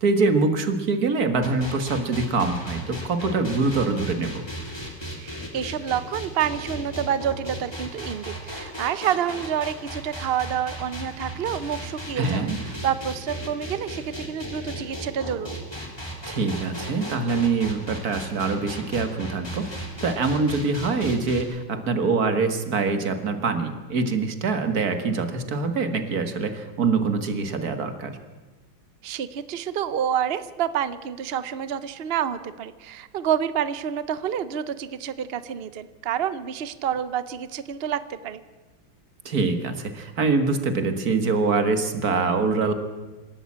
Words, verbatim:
তো এই যে মুখ শুকিয়ে গেলে বা ধরেন প্রস্রাব যদি কম হয় তো কতটা গুরুতর ধরে নেব? এসব লক্ষণ পানি শূন্যতা বা জটিলতার কিন্তু ইঙ্গিত। আর সাধারণ জ্বরে কিছুটা খাওয়া দাওয়ার অনীহা থাকলেও মুখ শুকিয়ে হ্যাঁ, যায় বা প্রস্রাব কমে গেলে সেক্ষেত্রে কিন্তু দ্রুত চিকিৎসাটা জরুরি। ঠিক আছে। তাহলে আমি এই ব্যাপারটা আসলে আরো বেশি কেয়ারফুল থাকবো। তো এমন যদি হয় এই যে আপনার ওআরএস বা এই যে আপনার পানি, এই জিনিসটা দেয়া কি যথেষ্ট হবে? নাকি আসলে অন্য কোনো চিকিৎসা দেয়া দরকার? সেক্ষেত্রে শুধু ওআরএস বা পানি কিন্তু সবসময় যথেষ্ট নাও হতে পারে। গভীর পানি শূন্যতা হলে দ্রুত চিকিৎসকের কাছে নিয়ে যান, কারণ বিশেষ তরল বা চিকিৎসা কিন্তু লাগতে পারে। ঠিক আছে। আমি বুঝতে পেরেছি এই যে ওআরএস বা ওরাল